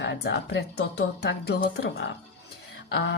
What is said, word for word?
A preto to tak dlho trvá. A